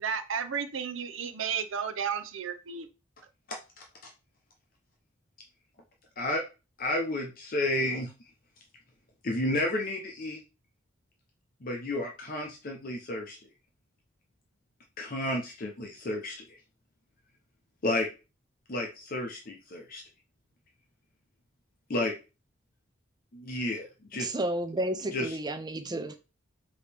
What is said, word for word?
that everything you eat may go down to your feet? I I would say if you never need to eat, but you are constantly thirsty, constantly thirsty, like like thirsty, thirsty, like yeah. Just, so basically, just, I need to